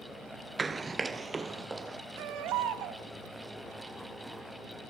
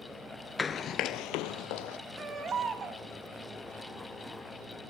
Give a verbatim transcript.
(no speech)